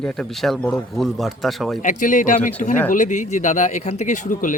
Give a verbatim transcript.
একটা বিশাল বড় ভুল বার্তা সবাই। অ্যাকচুয়ালি এটা আমি একটুখানি বলে দিই যে দাদা এখান থেকে শুরু করলে